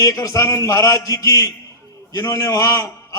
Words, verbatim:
अग्रसानंद महाराज जी की, जिन्होंने वहाँ